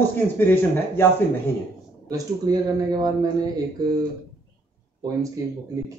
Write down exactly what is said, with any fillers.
उसकी इंस्पिरेशन है या फिर नहीं है। प्लस टू क्लियर करने के बाद मैंने एक पोएम्स की बुक लिखी।